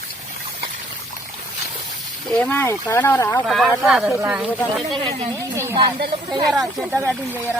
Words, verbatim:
ఏమా కడవరా ఒక బాట చెయ్యరా చెడ్డ బ్యాటింగ్ చేయరా